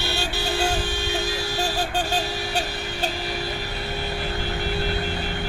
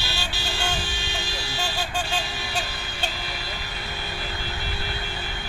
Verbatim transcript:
(no speech)